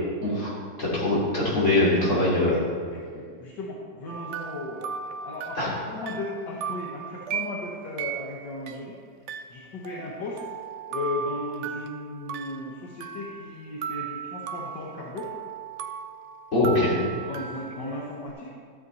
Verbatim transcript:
Ouf, t'as trouvé, t'as trouvé du travail. euh. Et justement, venons-en au... Alors, après trois mois d'être, après, oui, après trois mois d'être euh, arrivé en Algérie, j'ai trouvé un poste euh, dans une société qui fait du transport d'hydrocarbures, Ok. dans, un- dans l'informatique.